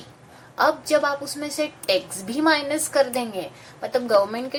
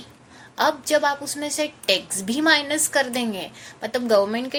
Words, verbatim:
अब जब आप उसमें से टैक्स भी माइनस कर देंगे, मतलब गवर्नमेंट के